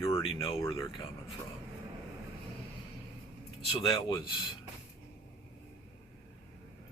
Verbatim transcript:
You already know where they're coming from. So that was